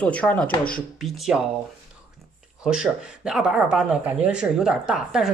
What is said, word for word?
座圈呢就是比较合适。那二百二十八呢，感觉是有点大，但是